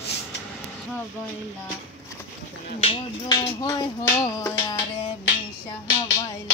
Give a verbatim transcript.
হাওয়াইলা ও দো হয় হয় আরে মিশা হাওয়াইলা।